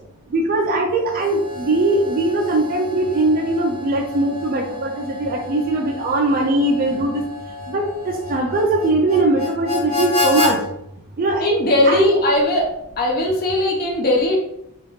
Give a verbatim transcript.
Because I think I we we you know sometimes we think that you know let's move to metropolitan city, at least you know we'll earn money, we'll do this, but the struggles of living in a metropolitan city is so much. You know, In I Delhi, I will I will say, like, in Delhi,